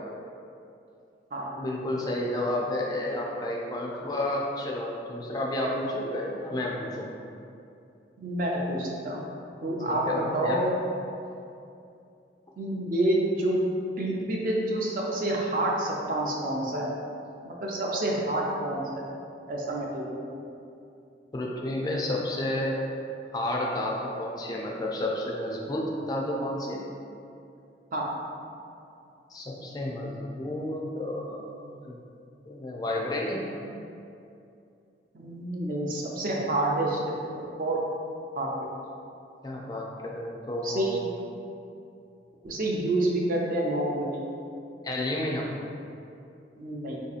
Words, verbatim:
हाँ बिल्कुल सही जवाब है आपका। एक पॉइंट हुआ। चलो अब दूसरा भी आप पूछोगे या मैं पूछूं? मैं पूछता हूँ। तो आप आपके पास है? बताओ कि ये जो पृथ्वी पे जो सबसे हार्ड सब्सटेंस कौन सा है, मतलब सबसे हार्ड कौन सा है ऐसा मटेरियल। पृथ्वी पे सबसे हार्ड धातु कौन सी है, मतलब सबसे मजबूत धातु कौन सी है? हाँ। सबसे मजबूत वाइब्रेनियम। हम्म, नहीं, सबसे हार्डेस्ट, मतलब बहुत हार्डेस्ट। क्या बात कर रहे हो उसे तो? उसे यूज भी करते हैं नॉर्मली। एल्यूमिनियम। नहीं।